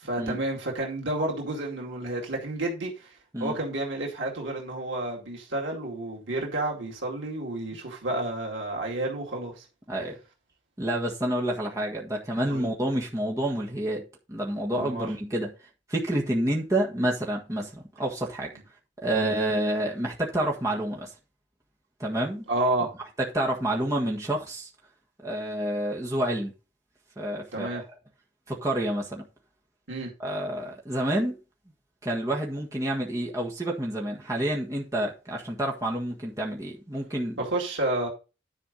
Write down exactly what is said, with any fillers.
إمم. فتمام، فكان ده برضه جزء من الملهيات. لكن جدي هو إمم. كان بيعمل إيه في حياته غير إن هو بيشتغل وبيرجع بيصلي ويشوف بقى عياله وخلاص. ايوه. لا بس انا اقول لك على حاجه، ده كمان قول لي. الموضوع مش موضوع ملهيات، ده الموضوع اكبر امال. من كده. فكره ان انت مثلا مثلا ابسط حاجه، آه، محتاج تعرف معلومه مثلا، تمام، اه محتاج تعرف معلومه من شخص آه، ذو علم، في في تمام. في قريه مثلا. امم آه، زمان كان الواحد ممكن يعمل ايه، او سيبك من زمان، حاليا انت عشان تعرف معلومه ممكن تعمل ايه؟ ممكن بخش